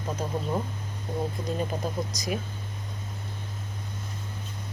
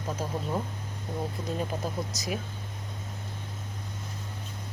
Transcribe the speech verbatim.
পাতা হলো এবং পুদিনা পাতা হচ্ছে।